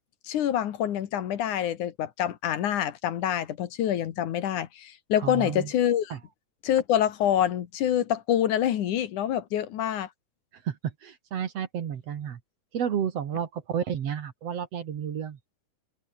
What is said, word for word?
ชื่อบางคนยังจำไม่ได้เลย แต่แบบจำ อ่า หน้าอะจำได้ แต่พอชื่ออะยังจำไม่ได้ แล้วอ๋อ ก็ไหนจะชื่อ ค่ะ ชื่อตัวละคร ชื่อตระกูล อะไรอย่างงี้อีกเนาะ แบบเยอะมาก ใช่ ๆ เป็นเหมือนกันค่ะ ที่เราดู สอง รอบ ก็เพราะว่าอย่างเงี้ยค่ะ เพราะว่ารอบแรกดูไม่รู้เรื่อง